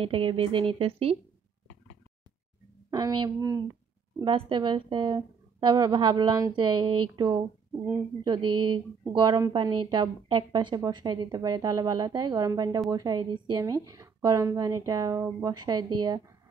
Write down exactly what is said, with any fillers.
এটাকে ভেজে নিতেছি আমি বাঁচতে বাঁচতে তারপর ভাবলাম যে একটু যদি গরম পানিটা এক পাশে বসাই দিতে পারে তাহলে ভালো হয় গরম পানিটা বসাই দিছি আমি গরম পানিটা বসাই দিয়ে